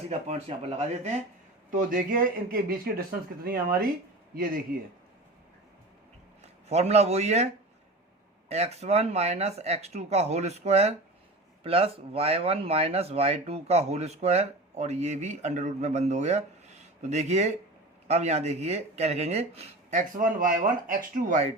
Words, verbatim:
का पॉइंट्स यहाँ पर लगा देते हैं। तो देखिए इनके बीच की डिस्टेंस कितनी है हमारी, ये देखिए फॉर्मूला वही है x one minus x to का whole square plus Y one minus Y to का होल स्क्वायर, और ये भी अंडर रूट में बंद हो गया। तो देखिए अब यहाँ देखिए क्या लिखेंगे x one Y one x to Y